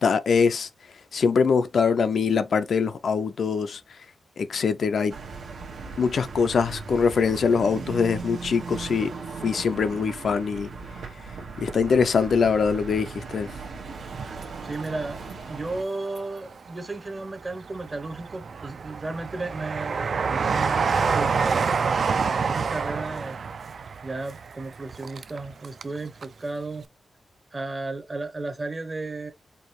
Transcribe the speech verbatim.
ta- es, siempre me gustaron a mí la parte de los autos, etcétera. Hay muchas cosas con referencia a los autos desde muy chico, sí, fui siempre muy fan y, y está interesante la verdad lo que dijiste. Sí, mira, yo, yo soy ingeniero mecánico metalúrgico, pues realmente me, me, mi carrera ya como profesionista estuve enfocado a, a, a las áreas de